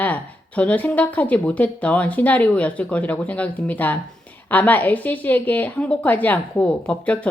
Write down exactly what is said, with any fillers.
전혀 생각하지 못했던 시나리오였을 것이라고 생각이 듭니다. 아마 엘씨씨에게 항복하지 않고 법적